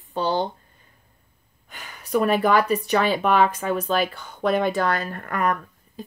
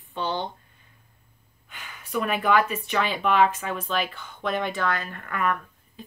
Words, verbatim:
full. So when I got this giant box, I was like, what have I done? Um, if